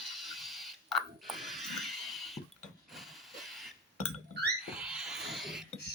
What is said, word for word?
(no speech)